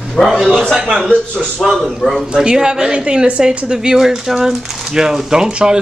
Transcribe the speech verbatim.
Bro, it looks like my lips are swelling, bro. Like, do you have red. anything to say to the viewers, John? Yo, don't try to